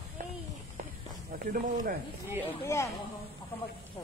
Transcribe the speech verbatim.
Hey. Sino mauna? Si, okay. Ako mag